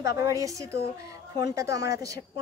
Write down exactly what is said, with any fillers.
বাপের বাড়ি এসেছি তো ফোনটা তো আমার হাতে